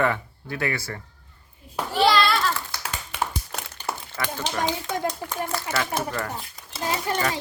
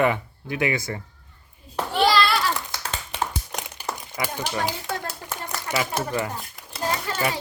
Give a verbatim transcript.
জিতে গেছে কাঠঠোকরা কাঠঠোকরা